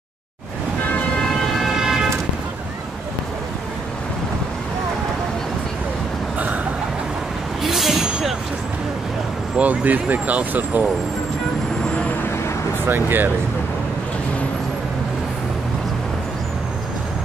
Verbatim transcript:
Walt Disney Concert Hall with Frank Gehry.